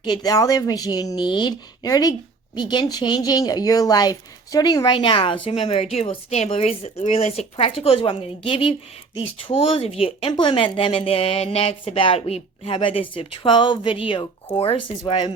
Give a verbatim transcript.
get all the information you need in order to begin changing your life starting right now. So remember, doable, sustainable, realistic, practical is what I'm going to give you. These tools, if you implement them in the next about, we have about this twelve video course is what I'm